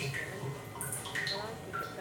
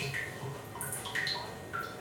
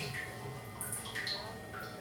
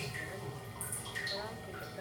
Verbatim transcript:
(no speech)